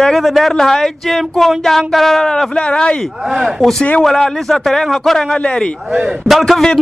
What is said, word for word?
eegada dheer lahay jim koon jangala la fleeray usi wala lisa tareen ha koran aleeri dalka